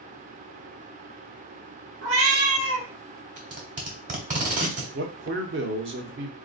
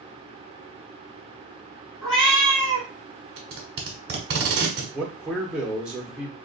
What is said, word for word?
What queer bills are the people?